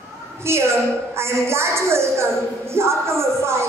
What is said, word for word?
Here, I am glad to welcome Lot number five,